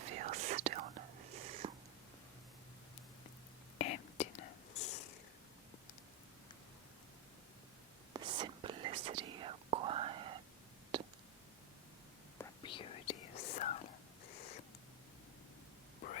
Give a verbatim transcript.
Feel stillness, emptiness, the simplicity of quiet, the purity of silence. Breathe.